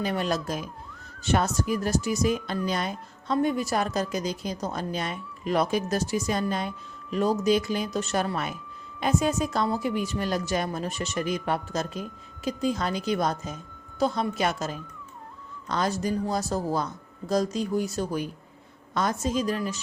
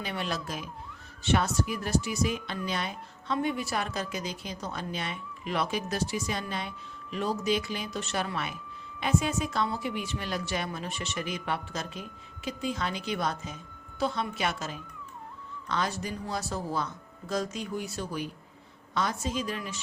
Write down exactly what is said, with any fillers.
में लग गए। शास्त्र की दृष्टि से अन्याय हम भी विचार करके देखें तो अन्याय, लौकिक दृष्टि से अन्याय, लोग देख लें तो शर्म आए, ऐसे ऐसे कामों के बीच में लग जाए मनुष्य शरीर प्राप्त करके, कितनी हानि की बात है। तो हम क्या करें? आज दिन हुआ सो हुआ, गलती हुई सो हुई, आज से ही दृढ़ निश्चय